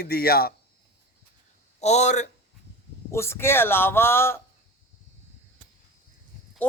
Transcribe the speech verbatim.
दिया। और उसके अलावा